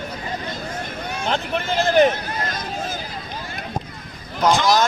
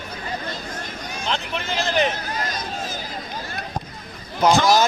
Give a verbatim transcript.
বাবা